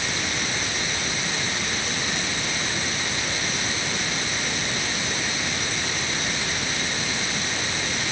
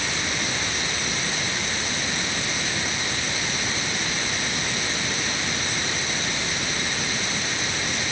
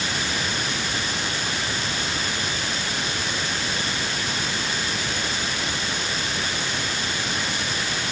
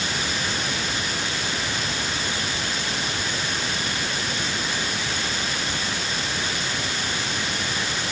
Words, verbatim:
(no speech)